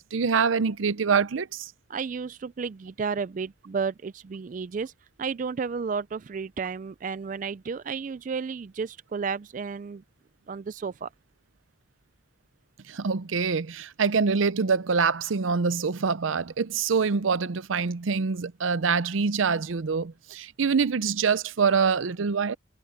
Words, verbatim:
Do you have any creative outlets? I used to play guitar a bit, but it's been ages. I don't have a lot of free time, and when I do, I usually just collapse and on the sofa. Okay, I can relate to the collapsing on the sofa part. It's so important to find things uh, that recharge you, though, even if it's just for a little while.